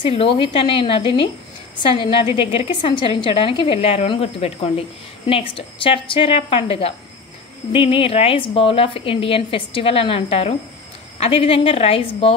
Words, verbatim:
లోహిత్ అనే నదిని నది దగ్గరికి సంచరించడానికి వెళ్ళారు అని గుర్తుపెట్టుకోండి. నెక్స్ట్ చర్చరా పండుగ, దీన్ని rice bowl of Indian festival అని అంటారు. అదేవిధంగా రైస్ బౌల్